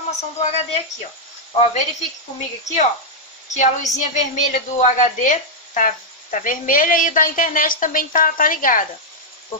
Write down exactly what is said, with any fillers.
informação do H D aqui, ó. Ó, verifique comigo aqui, ó, que a luzinha vermelha do H D tá, tá vermelha e da internet também tá, tá ligada.